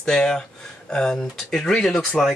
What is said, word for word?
there, and it really looks like